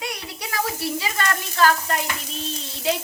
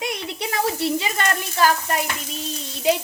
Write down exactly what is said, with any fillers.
ಇದಕ್ಕೆ ನಾವು ginger garlic ಹಾಕ್ತಾ ಇದ್ದೀವಿ. ಇದೇ